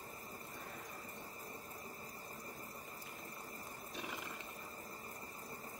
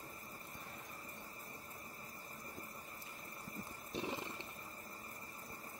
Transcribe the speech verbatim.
(no speech)